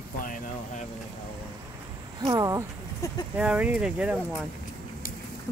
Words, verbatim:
Fine, I don't have any. Oh, yeah, we need to get him one.